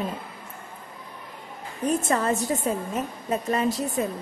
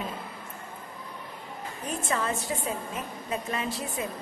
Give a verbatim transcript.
ഈ ചാർജ്ഡ് സെല്ലിനെ Lagrange cell